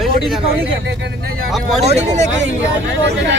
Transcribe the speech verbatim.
लेकिन नहीं जाने